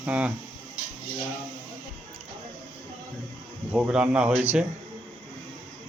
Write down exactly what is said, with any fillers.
হ্যাঁ, ভোগ রান্না হয়েছে।